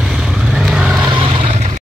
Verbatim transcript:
(no speech)